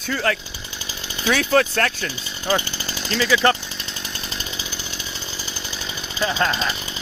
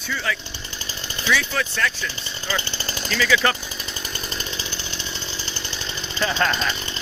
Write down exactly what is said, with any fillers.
two, like three foot sections. Or give me a good cup.